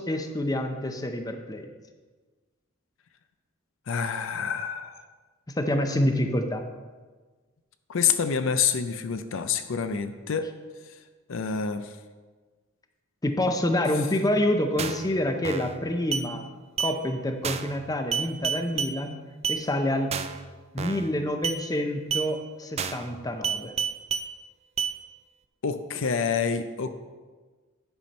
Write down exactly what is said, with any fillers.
Estudiantes River Plate. Ah, Questa ti ha messo in difficoltà. questa mi ha messo in difficoltà sicuramente. Eh, Ti posso dare un piccolo aiuto, considera che la prima Coppa Intercontinentale vinta dal Milan risale al millenovecentosessantanove. ok, ok.